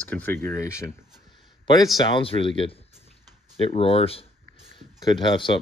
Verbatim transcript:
configuration. But it sounds really good. It roars. Could have something